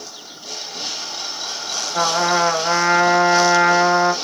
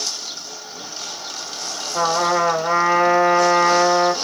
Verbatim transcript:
(no speech)